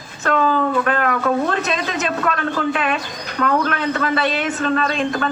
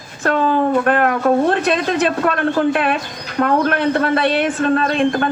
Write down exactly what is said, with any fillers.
so ఒక ఒక ఊరు చరిత్ర చెప్పుకోవాలనుకుంటే మా ఊర్లో ఎంతమంది ఐఏఎస్లు ఉన్నారు, ఎంతమంది